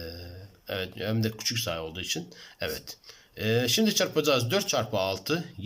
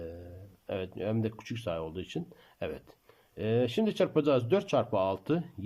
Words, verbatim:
Evet, hem de küçük sayı olduğu için. Evet. Ee, şimdi çarpacağız. dört çarpı altı